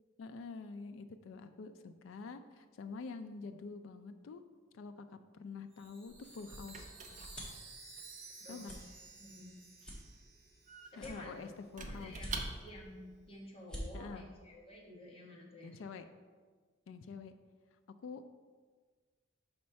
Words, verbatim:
Heeh, yang itu tuh aku suka. Sama yang jadul banget tuh, kalau kakak pernah tahu tuh Full House. Tahu nggak? Tapi Heeh, mana O S T tuh? Full Ada House. yang yang yang cowok, Heeh, yang cewek juga, yang mana tuh yang yang cewek, yang cewek. Aku